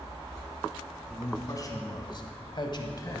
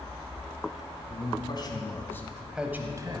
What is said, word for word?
And then the question was, had you ten,